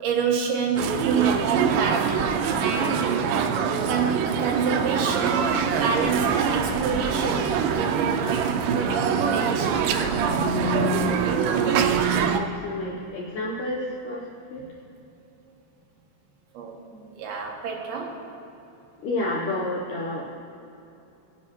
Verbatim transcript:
erosion, clean impact, and con- conservation, balanced exploration, You might give examples of it. for yeah, Petra. Yeah, about uh,